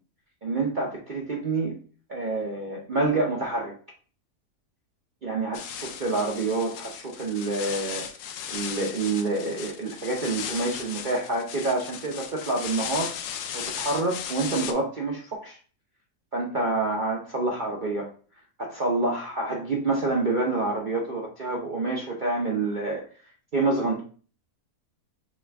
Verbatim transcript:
ان انت هتبتدي تبني آه، ملجأ متحرك. يعني هتشوف العربيات، هتشوف ال ال ال الحاجات القماش المتاحة كده عشان تقدر تطلع بالنهار وتتحرك وانت متغطي مش فوكش. فانت هتصلح عربية، هتصلح هتجيب مثلا بيبان العربيات وتغطيها بقماش وتعمل آه، خيمة صغنطوطة